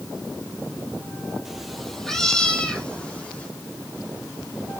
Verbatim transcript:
(no speech)